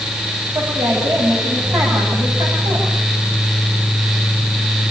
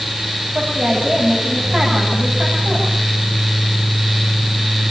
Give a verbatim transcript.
What's the idea of making a sidewalk in your front porch?